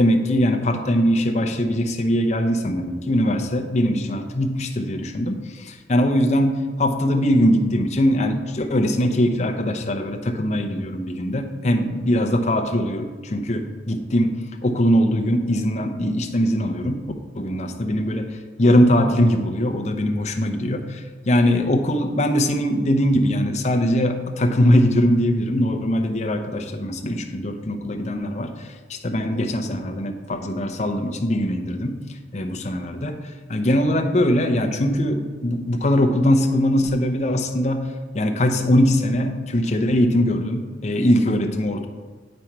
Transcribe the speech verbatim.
Demek ki yani part-time bir işe başlayabilecek seviyeye geldiysem demek ki üniversite benim için artık bitmiştir diye düşündüm. Yani o yüzden haftada bir gün gittiğim için yani işte öylesine keyifli arkadaşlarla böyle takılmaya gidiyorum bir günde. Hem biraz da tatil oluyor. Çünkü gittiğim okulun olduğu gün izinden, işten izin alıyorum. O, o gün aslında benim böyle yarım tatilim gibi oluyor. O da benim hoşuma gidiyor. Yani okul, ben de senin dediğin gibi yani sadece takılmaya gidiyorum diyebilirim. Normalde diğer arkadaşlarım mesela üç gün, dört gün okula gidenler var. İşte ben geçen senelerden hep fazla ders aldığım için bir güne indirdim e, bu senelerde. Yani genel olarak böyle. Yani çünkü bu, bu kadar okuldan sıkılmanın sebebi de aslında yani kaç on iki sene Türkiye'de eğitim gördüm. E, ilk öğretim ordu